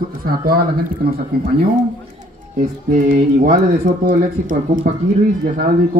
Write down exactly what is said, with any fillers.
A toda la gente que nos acompañó, este, igual le deseo todo el éxito al compa Kirris, ya saben.